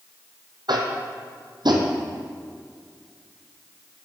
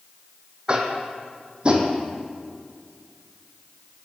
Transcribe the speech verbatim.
(no speech)